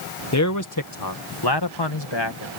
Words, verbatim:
There was Tik-Tok, flat upon his back,